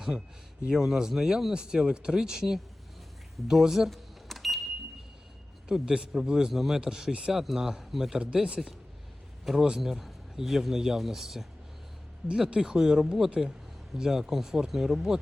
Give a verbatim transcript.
Є у нас в наявності електричні, дозер. Тут десь приблизно метр шістдесят на метр десять розмір є в наявності. Для тихої роботи, для комфортної роботи.